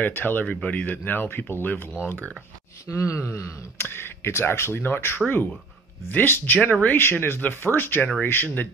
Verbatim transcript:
I tell everybody that now people live longer. Hmm, it's actually not true. This generation is the first generation that